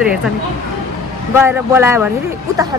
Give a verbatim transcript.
हेर्छ नि गएर बोलायो भने उता